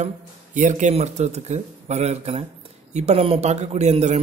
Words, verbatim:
இயற்கை மருத்துவத்துக்கு வரவேற்கிறேன். இப்போ நம்ம பார்க்கக்கூடிய இந்த